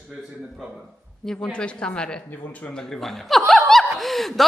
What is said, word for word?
To jest jeden problem. Nie włączyłeś kamery. Nie włączyłem nagrywania.